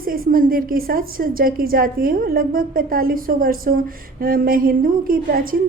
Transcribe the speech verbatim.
इस मंदिर की साज सज्जा की जाती है और लगभग पैंतालीस सौ वर्षों में हिंदुओं की प्राचीन